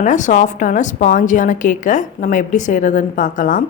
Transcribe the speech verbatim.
சாஃப்டான ஸ்பாஞ்சியான கேக்கை நம்ம எப்படி செய்கிறதுன்னு பார்க்கலாம்.